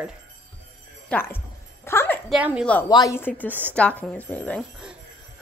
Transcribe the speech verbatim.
Guys, comment down below why you think this stocking is moving.